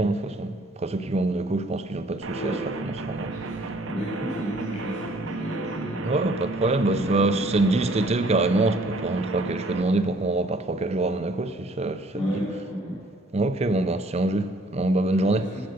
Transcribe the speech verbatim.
de toute façon. Après ceux qui vont à Monaco, je pense qu'ils n'ont pas de soucis à se faire financièrement. Ouais, pas de problème. Bah, ça, si ça te dit cet été, carrément, on se peut prendre trois quatre. Je peux demander pour qu'on reparte trois quatre jours à Monaco si ça, si ça te dit. Ok, bon, bah, on se tient en jus. Bon, bah, bonne journée.